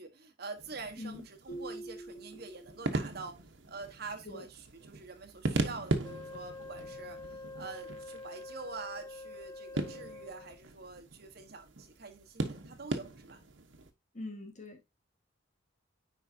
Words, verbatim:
呃，自然声只通过一些纯音乐也能够达到呃它所需就是人们所需要的，比如说不管是呃去怀旧啊，去这个治愈啊，还是说去分享开心的心情，它都有，是吧？嗯，对。